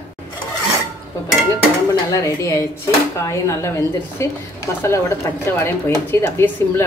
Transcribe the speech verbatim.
இப்போ பாருங்கள் குழம்பு நல்லா ரெடி ஆயிடுச்சு, காயும் நல்லா வெந்துருச்சு, மசாலாவோட பச்சை வாடையும் போயிடுச்சு. இது அப்படியே சிம்மில்